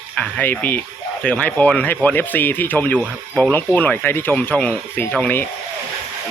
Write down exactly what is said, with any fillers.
อ่ะให้พี่เสริมให้พรให้พร เอฟ ซี ที่ชมอยู่บอกหลวงปู่หน่อยใครที่ชมช่องสี่ช่องนี้